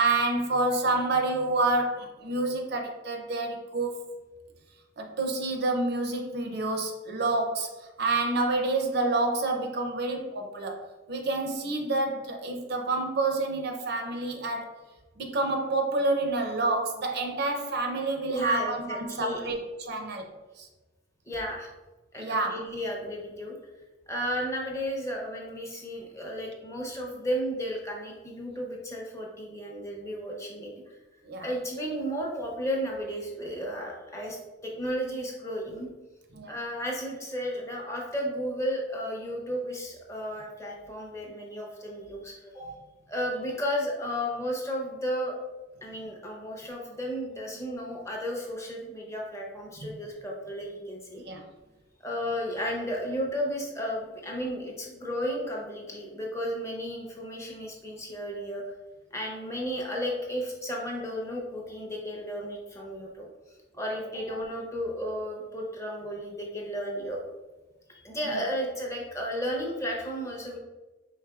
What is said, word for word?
And for somebody who are music addicted, they go f- to see the music videos, logs. And nowadays the logs have become very popular. We can see that if the one person in a family had become a popular in a logs, the entire family will have Yeah, a one separate exactly. channel. Yeah, I Yeah. completely agree with you. Uh, nowadays, uh, when we see uh, like most of them, they'll connect YouTube itself for T V and they'll be watching it. Yeah. It's been more popular nowadays uh, as technology is growing. Yeah. Uh, as you said, the, after Google, uh, YouTube is uh, a platform where many of them use uh, because uh, most of the I mean, uh, most of them doesn't know other social media platforms to use properly. We can say, Yeah. uh, and YouTube is, uh, I mean, it's growing completely because many information is being shared here, and many uh, like if someone don't know cooking, they can learn it from YouTube, or if they don't know to uh, put rangoli, they can learn here. They, Yeah. uh, it's like a learning platform also